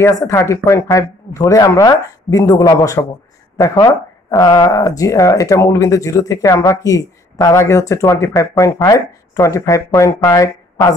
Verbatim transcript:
ঠিক আছে thirty point five ধরে আমরা বিন্দুগুলো বসাবো দেখো এটা মূল বিন্দু জিরো থেকে আমরা কি তার আগে হচ্ছে twenty five point five twenty five point five